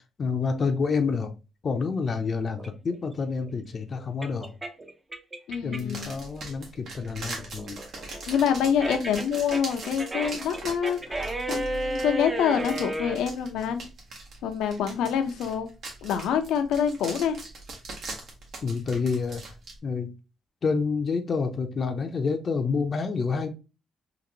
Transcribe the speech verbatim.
Ờ, qua tên của em được, còn nếu mà nào giờ làm trực tiếp qua tên em thì sẽ là không có được. Em Ừm. có nắm kịp tình hình hông? Nhưng mà bây giờ em đã mua rồi, cái cái đất đó, cái giấy tờ nó thuộc về em rồi mà anh. Còn mà vẫn phải làm sổ đỏ cho cái tên cũ nè. Ừm, tại vì, ờ, ờ, trên giấy tờ là đấy là giấy tờ mua bán giữa hai